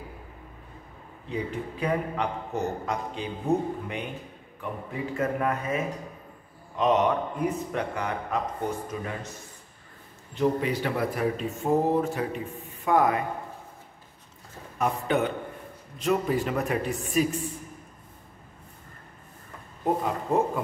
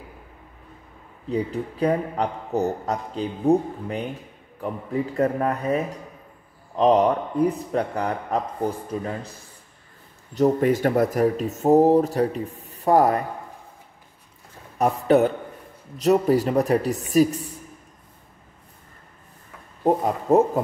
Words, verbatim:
ये ट्यूकेन आपको आपके बुक में कंप्लीट करना है और इस प्रकार आपको स्टूडेंट्स जो page number thirty four, thirty five after जो पेज नंबर थर्टी सिक्स वो आपको